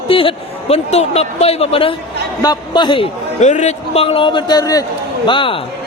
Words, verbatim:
tiết bấn tụ đập bay vào mà đó đập bay rít băng lo bên trên rít ba